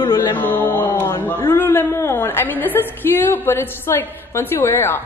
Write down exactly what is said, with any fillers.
Lululemon. Lululemon. I mean, this is cute, but it's just like once you wear it,